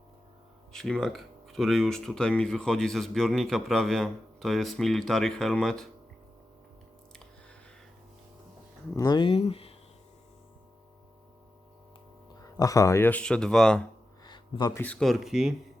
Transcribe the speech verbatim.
Ślimak, który już tutaj mi wychodzi ze zbiornika prawie, to jest Military Helmet. No i... Aha, jeszcze dwa, dwa piskorki.